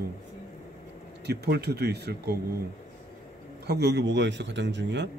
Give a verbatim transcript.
디폴트도 있을 거고 하고 여기 뭐가 있어? 가장 중요한